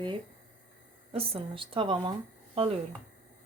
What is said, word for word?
Isınmış tavama alıyorum.